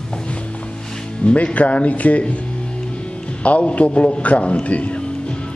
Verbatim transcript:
Meccaniche autobloccanti.